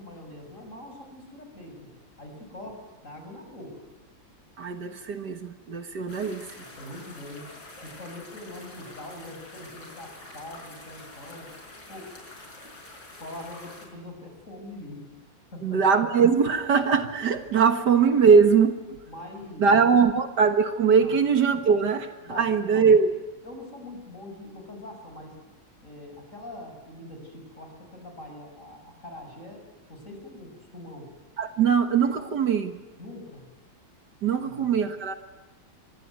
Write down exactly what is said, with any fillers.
maionese normal, só que mistura bem. Aí fica, ó, da água na boca. Ai, deve ser mesmo. Deve ser uma delícia. É muito bom. Principalmente o nome de sal, depois de captar, falava que você não tem fome mesmo. Dá mesmo. Dá fome mesmo. Mas, dá uma vontade de comer. E quem não jantou, né? Ainda eu. Eu não sou muito bom de localização, mas é, aquela comida típica, eu acho que até da Bahia, a acarajé, vocês não costumam? Não, eu nunca comi. Nunca? Nunca comi acarajé.